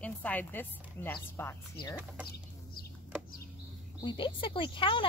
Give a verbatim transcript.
inside this nest box here. We basically count